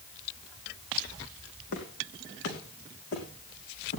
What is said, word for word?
(no speech)